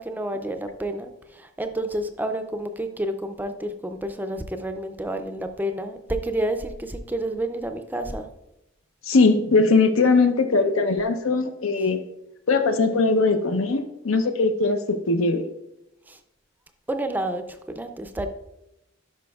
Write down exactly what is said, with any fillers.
que no valía la pena. Entonces ahora como que quiero compartir con personas que realmente valen la pena. Te quería decir que si quieres venir a mi casa. Sí, definitivamente que ahorita me lanzo. Eh, voy a pasar por algo de comer. No sé qué quieras que te lleve. Un helado de chocolate está